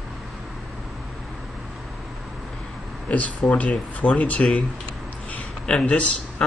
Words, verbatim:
is forty, forty-two, and this